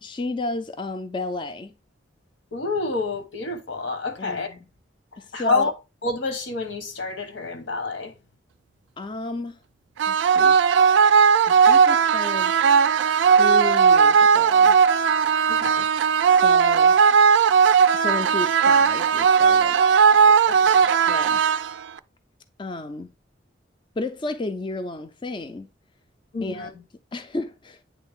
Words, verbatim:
She does um ballet. Ooh, beautiful. Okay. Um, so, how old was she when you started her in ballet? Um, So, so when she was five, we started. Yeah. Um, but it's like a year-long thing, mm-hmm. and